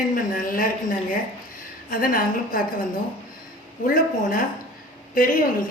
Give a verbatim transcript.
நல்லா இருக்குனாங்க. அதை நாங்களும் பார்க்க வந்தோம். உள்ளே போனால் பெரியவங்களுக்கு